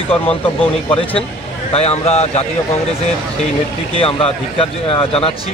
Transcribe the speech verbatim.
মন্তব্য উনি করেছেন, তাই আমরা জাতীয় কংগ্রেসের সেই নেত্রীকে আমরা ধিক্কার জানাচ্ছি।